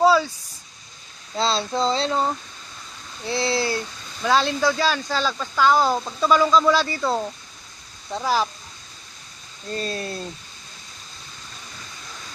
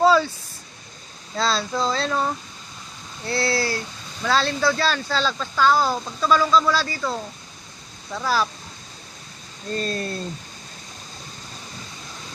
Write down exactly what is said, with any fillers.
Falls. Yan, so yan o. Eh, malalim daw dyan sa Lagpas Tao. Pag tumalong ka mula dito, sarap. Eh,